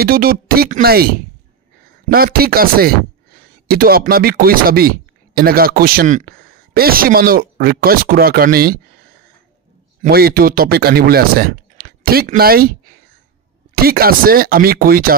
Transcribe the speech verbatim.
itu tu ঠিক নাই না ঠিক আছে itu apna bhi koi sabi enaga question beshi manu request kura karni moi itu topic ani bole ase ঠিক নাই ঠিক আছে আমি koi